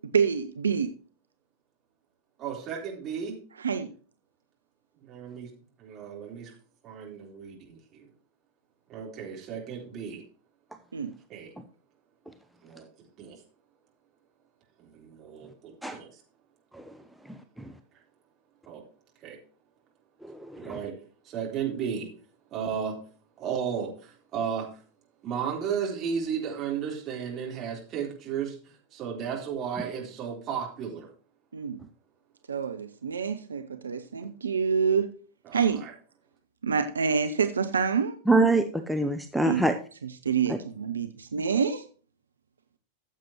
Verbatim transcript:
B, B. Oh, second B? Hey. Let me, no, let me find the reading here. Okay, second B. Hmm. Hey. Okay. All right, second B. Uh, oh, uh, manga is easy to understand and has pictures, so that's why it's so popular. うん、そうですね。そういうことです。Thank you. はい。ま、えー、節子さん。はい、わかりました。はい。そしてリエちゃんの B ですね。